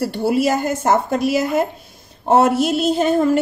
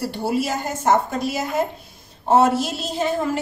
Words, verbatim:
से धो लिया है, साफ कर लिया है। और ये ली है हमने